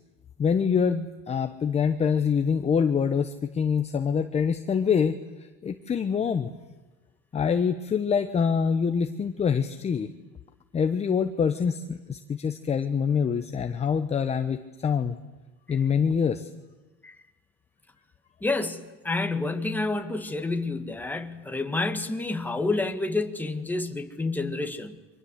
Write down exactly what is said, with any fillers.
When you hear uh, grandparents using old word or speaking in some other traditional way, it feel warm. I feel like uh, you're listening to a history. Every old person's speeches carry memories and how the language sound in many years. Yes, and one thing I want to share with you that reminds me how languages changes between generation.